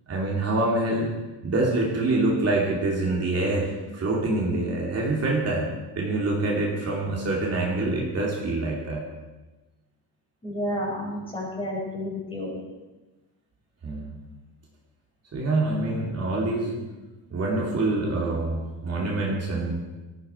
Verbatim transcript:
I mean, Hawa Mahal does literally look like it is in the air, floating in the air. Have you felt that? When you look at it from a certain angle, it does feel like that. Yeah, exactly. I agree with you. Hmm. So yeah, I mean, all these wonderful uh, monuments and